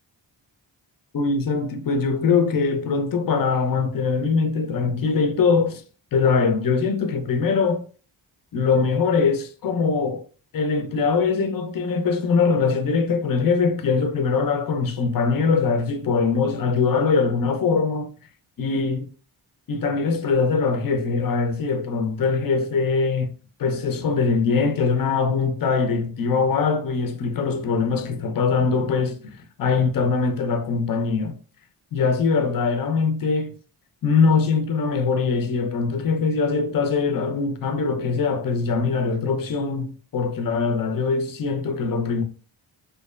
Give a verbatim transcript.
Uy, Santi, pues yo creo que de pronto para mantener mi mente tranquila y todo, pues a ver, yo siento que primero lo mejor es como el empleado ese no tiene pues como una relación directa con el jefe, pienso primero hablar con mis compañeros, a ver si podemos ayudarlo de alguna forma y, y también expresárselo al jefe, a ver si de pronto el jefe pues es condescendiente, hace una junta directiva o algo y explica los problemas que está pasando pues ahí internamente en la compañía. Ya si verdaderamente no siento una mejoría y si de pronto el jefe sí acepta hacer algún cambio, lo que sea, pues ya miraré otra opción, porque la verdad yo siento que es lo primero.